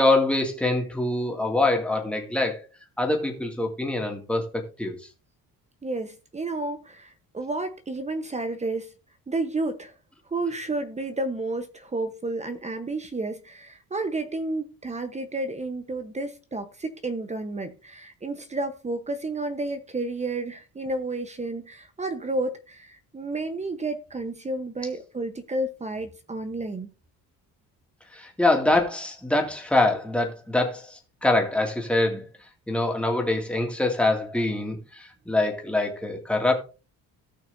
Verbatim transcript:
always tend to avoid or neglect other people's opinion and perspectives. Yes, you know, what even sadder is the youth, who should be the most hopeful and ambitious, are getting targeted into this toxic environment. Instead of focusing on their career, innovation, or growth, many get consumed by political fights online. Yeah, that's that's fair. That's that's correct. As you said, you know, nowadays youngsters has been like like uh, corrupt